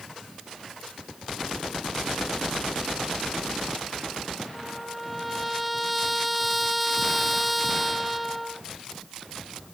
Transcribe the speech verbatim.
(no speech)